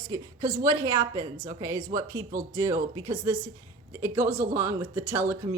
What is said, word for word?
Because what happens, okay, is what people do, because this, it goes along with the telecommunications.